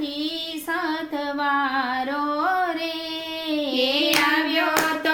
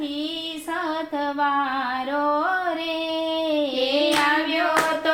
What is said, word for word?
સથવારો રે આવ્યો